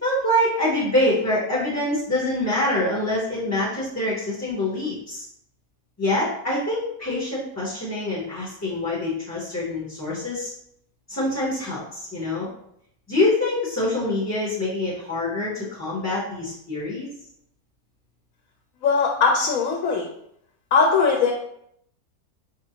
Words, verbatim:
felt like a debate where evidence doesn't matter unless it matches their existing beliefs. Yet, I think patient questioning and asking why they trust certain sources sometimes helps, you know? Do you think social media is making it harder to combat these theories? Well, absolutely. Algorithm